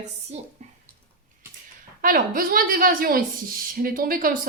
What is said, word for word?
Merci. Alors, besoin d'évasion ici. Elle est tombée comme ça.